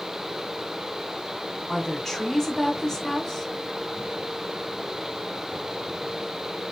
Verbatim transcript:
Are there trees about this house?